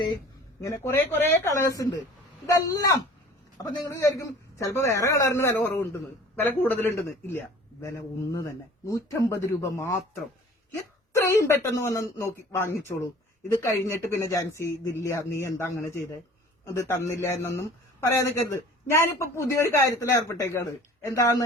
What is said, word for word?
ഇങ്ങനെ കുറെ കുറെ കളേഴ്സ് ഉണ്ട്. ഇതെല്ലാം അപ്പൊ നിങ്ങൾ വിചാരിക്കും ചിലപ്പോ വേറെ കളറിന് വില കുറവുണ്ടെന്ന്, വില കൂടുതലുണ്ടെന്ന്. ഇല്ല, വില ഒന്ന് തന്നെ, നൂറ്റമ്പത് രൂപ മാത്രം. എത്രയും പെട്ടെന്ന് വന്ന് നോക്കി വാങ്ങിച്ചോളൂ. ഇത് കഴിഞ്ഞിട്ട് പിന്നെ ജാൻസി ഇതില്ല, നീ എന്താ അങ്ങനെ ചെയ്തേ, അത് തന്നില്ല എന്നൊന്നും പറയാൻ നിൽക്കരുത്. ഞാനിപ്പോ പുതിയൊരു കാര്യത്തിൽ ഏർപ്പെട്ടേക്കാണ്. എന്താണ്